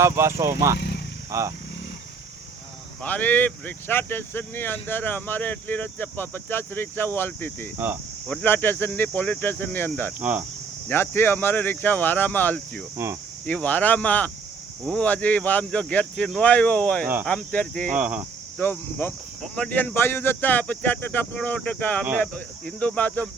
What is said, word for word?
બસોમાં હા મારી રિક્ષા સ્ટેશનની અંદર અમારે એટલી રસ્તે પચાસ રિક્ષાઓ હાલતી હતી હોટલા સ્ટેશનની પોલીસ સ્ટેશનની અંદર જ્યાંથી અમારે રિક્ષા વારામાં હાલતી એ વારામાં હું હજી આમ જો ઘેરથી ન આવ્યો હોય આમ ત્યારથી તો મોમેડિયન ભાઈઓ જતા પચાસ ટકા પંદર ટકા અમે હિન્દુમાં તો